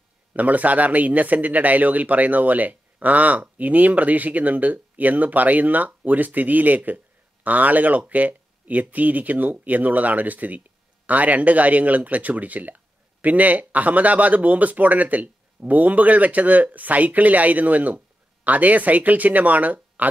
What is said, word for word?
നമ്മൾ സാധാരണ ഇന്നസെൻറ്റിൻ്റെ ഡയലോഗിൽ പറയുന്നത് പോലെ ആ ഇനിയും പ്രതീക്ഷിക്കുന്നുണ്ട് എന്ന് പറയുന്ന ഒരു സ്ഥിതിയിലേക്ക് ആളുകളൊക്കെ എത്തിയിരിക്കുന്നു എന്നുള്ളതാണൊരു സ്ഥിതി. ആ രണ്ട് കാര്യങ്ങളും ക്ലച്ച് പിടിച്ചില്ല. പിന്നെ അഹമ്മദാബാദ് ബോംബ് സ്ഫോടനത്തിൽ ബോംബുകൾ വെച്ചത് സൈക്കിളിലായിരുന്നുവെന്നും അതേ സൈക്കിൾ ചിഹ്നമാണ്